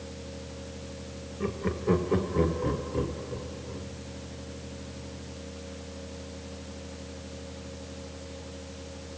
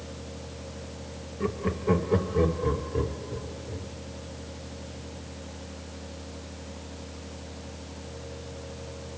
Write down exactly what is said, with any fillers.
(no speech)